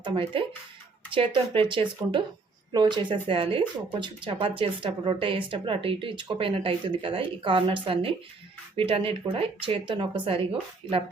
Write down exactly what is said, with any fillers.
మొత్తం అయితే చేతితో ప్రెస్ చేసుకుంటూ క్లోజ్ చేసేసేయాలి. సో కొంచెం చపాతీ చేసేటప్పుడు రొట్టె వేసేటప్పుడు అటు ఇటు ఇచ్చుకోపోయినట్టు అవుతుంది కదా ఈ కార్నర్స్ అన్నీ, వీటన్నిటి కూడా చేతితో ఒకసారిగా ఇలా